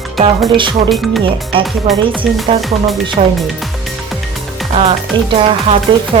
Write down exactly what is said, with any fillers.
তাহলে শরীর নিয়ে একেবারেই চিন্তার কোনো বিষয় নেই। এটা হাতের